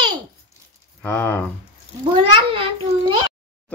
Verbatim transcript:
हाँ बोला ना तुमने।